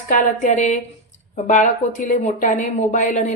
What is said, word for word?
આજકાલ અત્યારે બાળકોથી લઈ મોટાને મોબાઈલ અને